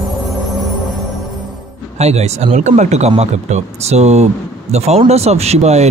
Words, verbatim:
Hi guys, and welcome back to Kamma Crypto. So the founders of Shiba